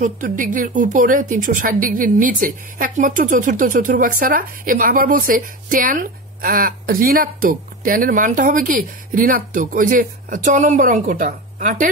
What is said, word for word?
সত্তর ডিগ্রির উপরে তিনশো ষাট ডিগ্রির নিচে একমাত্র চতুর্থ চতুর্ভাগ ছাড়া। এবং আবার বলছে ট্যান ঋণাত্মক, ট্যানের মানটা হবে কি ঋণাত্মক। ওই যে ছ নম্বর অঙ্কটা আটের